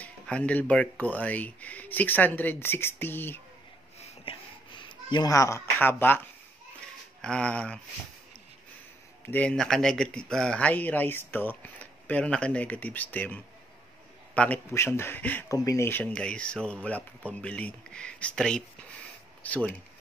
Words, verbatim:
handlebar ko ay six hundred sixty yung ha haba. Uh, then naka-negative uh, high rise to, pero naka-negative stem. Pangit po siyang combination, guys. So wala po pambiling straight soon.